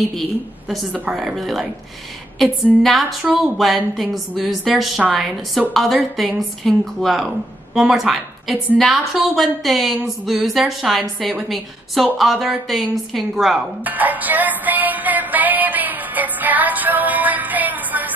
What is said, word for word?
Maybe, this is the part I really liked. It's natural when things lose their shine so other things can glow. One more time. It's natural when things lose their shine, say it with me, so other things can grow. I just think that maybe it's natural when things lose